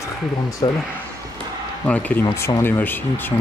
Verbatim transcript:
Très grande salle dans laquelle il manque sûrement des machines qui ont